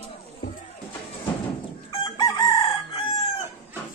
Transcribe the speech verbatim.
(no speech)